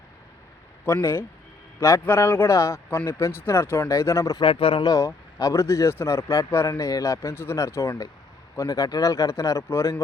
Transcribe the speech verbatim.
కొన్ని ప్లాట్ఫారాలు కూడా కొన్ని పెంచుతున్నారు చూడండి. ఐదో నెంబర్ ప్లాట్ఫారంలో అభివృద్ధి చేస్తున్నారు. ప్లాట్ఫారాన్ని ఇలా పెంచుతున్నారు చూడండి. కొన్ని కట్టడాలు కడుతున్నారు. ఫ్లోరింగ్